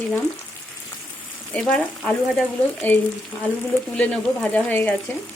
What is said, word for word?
দিলাম। এবার আলু ভাজাগুলো এই আলুগুলো তুলে নেব, ভাজা হয়ে গেছে।